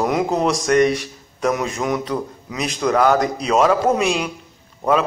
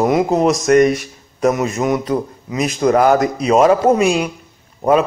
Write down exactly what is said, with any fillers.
Um com vocês, tamo junto, misturado, e ora por mim, ora